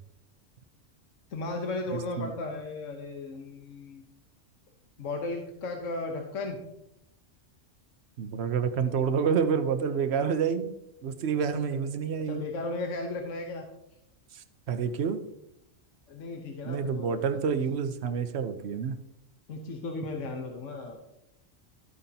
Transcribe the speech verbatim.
तो माल जब मैंने तोड़ना किसने? पड़ता है, अरे बॉटल का का ढक्कन। अगर ढक्कन तोड़ दोगे तो फिर बोतल बेकार हो जाएगी, दूसरी बार में यूज नहीं अच्छा, आएगी। बेकार होने का ख्याल रखना है क्या? अरे क्यों? नहीं ठीक है ना, नहीं तो तो बॉटल तो यूज हमेशा होती है ना। इस चीज को भी मैं ध्यान रखूंगा।